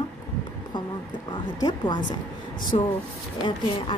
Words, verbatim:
সময় সৈতে পোৱা যায়। চ' ইয়াতে